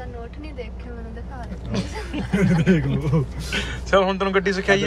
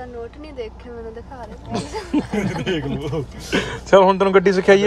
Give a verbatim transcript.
Note ਨਹੀਂ ਦੇਖੇ ਮੈਨੂੰ ਦਿਖਾ ਦੇ ਦੇਖ ਲਓ। ਚਲ ਹੁਣ ਤੈਨੂੰ ਗੱਡੀ ਸਿਖਾਈਏ।